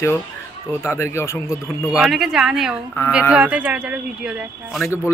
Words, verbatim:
তো তাদেরকে অসংখ্য ধন্যবাদ। অনেকে জানেও, যারা যারা ভিডিও দেখে অনেকে